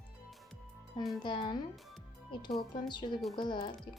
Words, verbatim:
and then it opens to the Google Earth. You